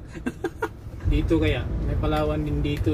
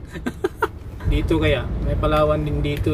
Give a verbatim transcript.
Dito kaya, may Palawan din dito.